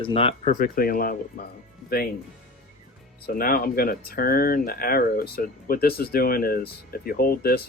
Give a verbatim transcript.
is not perfectly in line with my vein. So now I'm gonna turn the arrow. So what this is doing is, if you hold this